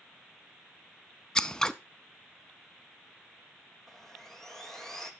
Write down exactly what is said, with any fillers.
(no speech)